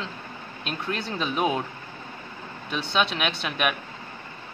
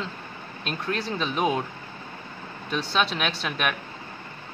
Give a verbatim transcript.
increasing the load till such an extent that